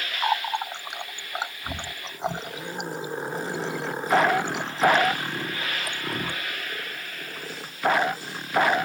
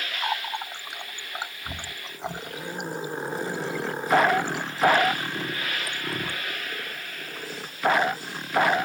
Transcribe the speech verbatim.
(no speech)